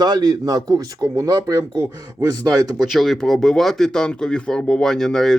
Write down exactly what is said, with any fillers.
Далі на Курському напрямку, ви знаєте, почали пробивати танкові формування, нарешті.